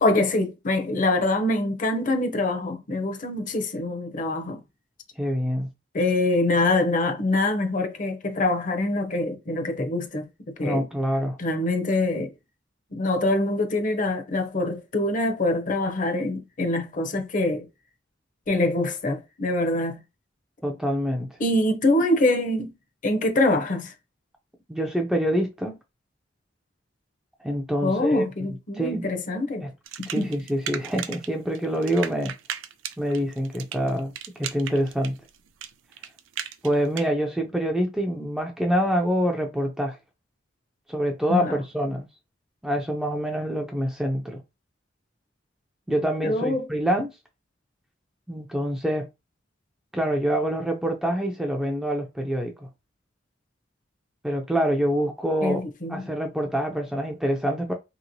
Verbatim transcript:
Oye, sí, me- la verdad me encanta mi trabajo, me gusta muchísimo mi trabajo. Qué bien. Eh, nada, nada, nada mejor que, que trabajar en lo que, en lo que te gusta, No, porque claro. realmente no todo el mundo tiene la, la fortuna de poder trabajar en, en las cosas que, que le gusta, de verdad. Totalmente. ¿Y tú en qué, en qué trabajas? Yo soy periodista, Oh, entonces, qué muy sí, interesante. eh, sí, sí, sí, sí. Siempre que lo digo me, me dicen que está, que está interesante. Pues mira, yo soy periodista y más que nada hago reportajes, sobre todo a Wow. personas. A eso más o menos es lo que me centro. Yo también soy Oh, freelance, entonces, claro, yo hago los reportajes y se los vendo a los periódicos. Pero claro, yo qué busco bien. hacer reportajes a personas interesantes